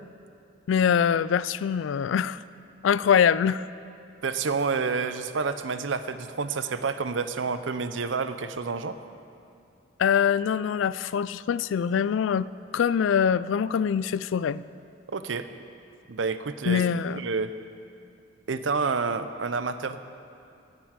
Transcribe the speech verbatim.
Mais heu, version, heu, incroyable. Version, euh, je sais pas, là tu m'as dit la fête du trône, ça serait pas comme version un peu médiévale ou quelque chose dans le genre? Heu, non, non, la foire du trône, c'est vraiment, heu, comme, heu, vraiment comme une fête foraine. Ok. Bah écoute, euh, Mais c'est sûr heu, que étant un, un amateur